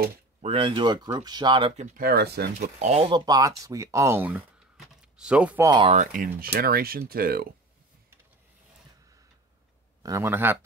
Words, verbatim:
we're going to do a group shot of comparisons with all the bots we own so far in Generation two. And I'm going to have